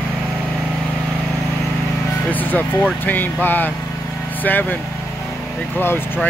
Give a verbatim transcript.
This is a fourteen by seven enclosed trailer.